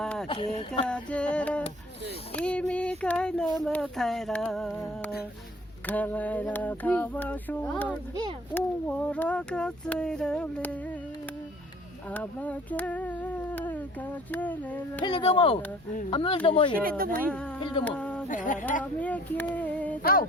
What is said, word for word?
개가제라 이미 가이 넘어타라 가라라 가와쇼라 오워라 가츠이라래 아바제 가제레라 헬레도모 아무도모요 헬레도모 헬레도모 사람에게 아